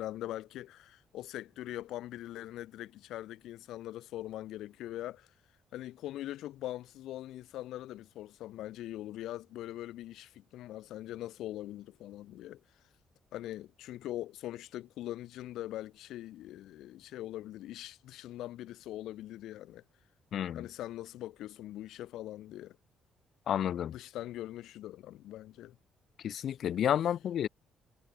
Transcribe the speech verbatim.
de belki o sektörü yapan birilerine direkt içerideki insanlara sorman gerekiyor veya hani konuyla çok bağımsız olan insanlara da bir sorsam bence iyi olur. Ya böyle böyle bir iş fikrim var sence nasıl olabilir falan diye. Hani çünkü o sonuçta kullanıcının da belki şey e, şey olabilir iş dışından birisi olabilir yani. Hani Hmm, sen nasıl bakıyorsun bu işe falan diye. anladım. Dıştan görünüşü de önemli bence. Kesinlikle. Bir yandan tabii